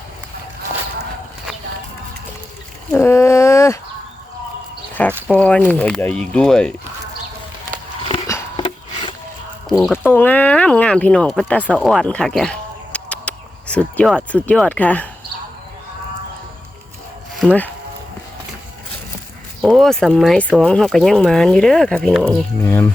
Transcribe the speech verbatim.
เออคักพอนี่ตัวใหญ่อีกด้วยกุ้งกระโตงามงามพี่น้องเป็นตาสะอ่อนค่ะแกสุดยอดสุดยอดค่ะมาโอ้สมัยสองเขาก็ยังมานอยู่เด้อค่ะพี่น้อง